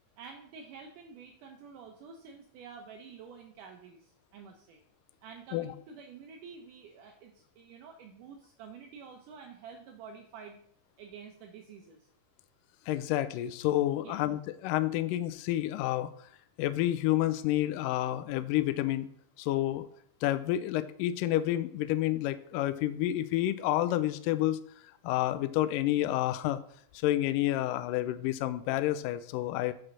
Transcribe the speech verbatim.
And they help in weight control also, since they are very low in calories, I must say. And coming Oh, to the immunity, we uh, it's you know it boosts community also and help the body fight against the diseases. exactly. So Yes. I'm I'm thinking. See, uh, every humans need uh, every vitamin. So the every like each and every vitamin, like uh, if you we, if we eat all the vegetables uh, without any uh, showing any uh, there would be some parasites. So I